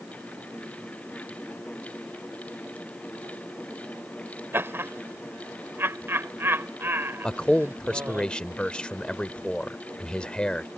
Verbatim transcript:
A cold perspiration burst from every pore, and his hair